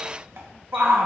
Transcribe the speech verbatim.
Wow.